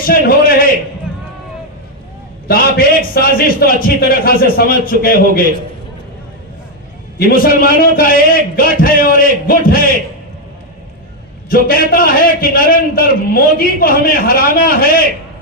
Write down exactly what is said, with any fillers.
हो रहे तो आप एक साजिश तो अच्छी तरह से समझ चुके होंगे कि मुसलमानों का एक गठ है और एक गुट है जो कहता है कि नरेंद्र मोदी को हमें हराना है।